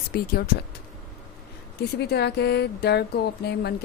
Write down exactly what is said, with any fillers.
Speak your truth. किसी भी तरह के डर को अपने मन